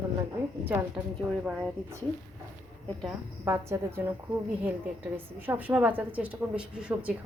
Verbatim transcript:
ভালো লাগবে। জালটা আমি জোরে বাড়ায় দিচ্ছি। এটা বাচ্চাদের জন্য খুবই হেলদি একটা রেসিপি। সবসময় বাচ্চাদের চেষ্টা করুন বেশি বেশি সবজি